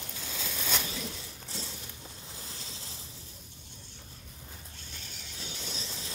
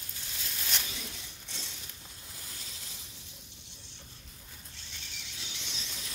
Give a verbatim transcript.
(no speech)